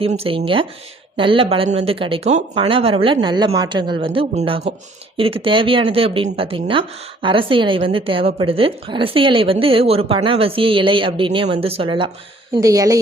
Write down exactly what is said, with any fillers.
பக்தியும் செய்யுங்க, நல்ல பலன் வந்து கிடைக்கும். பண வரவில் நல்ல மாற்றங்கள் வந்து உண்டாகும். இதுக்கு தேவையானது அப்படின்னு பார்த்தீங்கன்னா அரசு இலை வந்து தேவைப்படுது. அரசு இலை வந்து ஒரு பணவசிய இலை அப்படின்னே வந்து சொல்லலாம். இந்த இலை